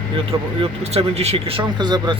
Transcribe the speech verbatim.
Jutro, jutro chcemy dzisiaj kiszonkę zebrać,